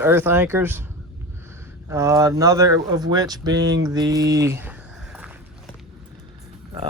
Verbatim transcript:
earth anchors, uh, another of which being the uh,